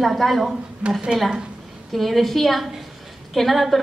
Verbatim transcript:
La Calo, Marcela, que decía que nada